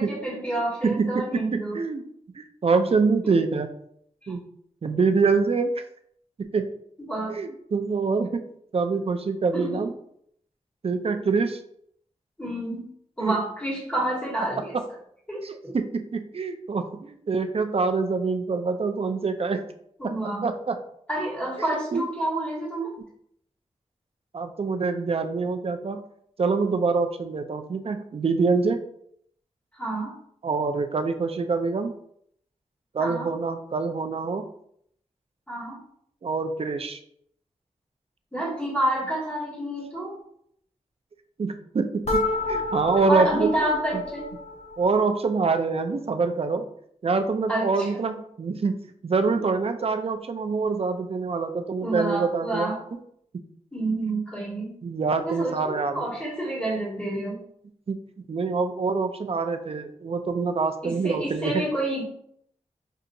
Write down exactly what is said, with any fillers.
Fifty fifty option दो, hint दो। Option भी ठीक है, डीडीएल से और कभी खुशी कभी गम, ठीक है। क्रिश, वाह, क्रिश कहाँ से डाल दिया सर? एक है तारे जमीन पर, बताओ कौन से का है? अरे फर्स्ट टू क्या बोले थे तुमने? अब तो मुझे ध्यान नहीं हो क्या था। चलो मैं दोबारा ऑप्शन देता हूँ, ठीक है। डीडीएलजे, हाँ, और कभी खुशी कभी गम, कल हाँ, होना कल होना हो, हाँ, और क्रिश। यार दीवार का था लेकिन ये तो हाँ, और अमिताभ बच्चन, और ऑप्शन आ रहे हैं, अभी सब्र करो यार तुमने। अच्छा। और मतलब जरूरी थोड़ी ना चार के ऑप्शन हम और ज्यादा देने वाला था, तुमने पहले बता दिया। कोई नहीं यार, तुम सारे यार ऑप्शन से भी गलत दे रहे हो। नहीं, और ऑप्शन आ रहे थे, वो तुमने रास्ते में रोक लिए। इससे भी कोई